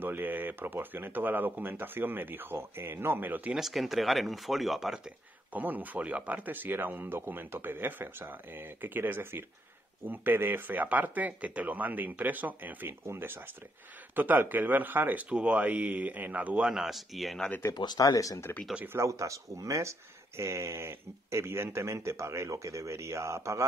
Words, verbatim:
Cuando le proporcioné toda la documentación me dijo, eh, no, me lo tienes que entregar en un folio aparte. ¿Cómo en un folio aparte si era un documento P D F? O sea, eh, ¿qué quieres decir? Un P D F aparte, que te lo mande impreso, en fin, un desastre. Total, que el Bernhard estuvo ahí en aduanas y en A D T postales, entre pitos y flautas, un mes. Eh, evidentemente pagué lo que debería pagar.